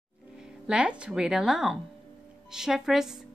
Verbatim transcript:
Let's read along. Shepherds